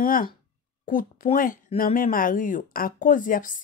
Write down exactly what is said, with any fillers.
coup de poing nan men mari yo à cause y a